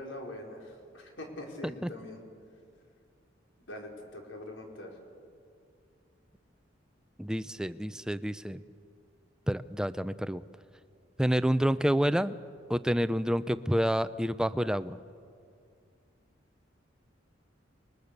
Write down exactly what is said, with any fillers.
La buena. Sí, también. Dale, te toca preguntar. Dice, dice, dice. Espera, ya, ya me cargó. ¿Tener un dron que vuela o tener un dron que pueda ir bajo el agua?